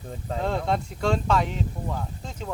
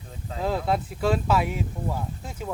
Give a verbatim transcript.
เกินไปเออการสิเกินไปเพราะว่าคือสิ